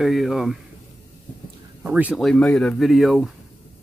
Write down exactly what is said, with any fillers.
A, um, I recently made a video